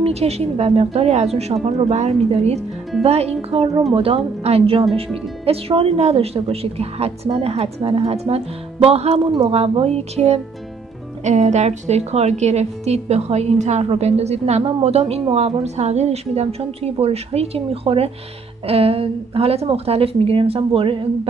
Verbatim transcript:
میکشید و مقداری از اون شاپان رو برمیدارید و این کار رو مدام انجامش میدید. اصراری نداشته باشید که حتما حتما حتما با همون مقوایی که در ابتدای کار گرفتید بخوای این طرح رو بندازید. نه، من مدام این مقوا رو تغییرش میدم، چون توی برش هایی که میخوره حالت مختلف میگیره. مثلا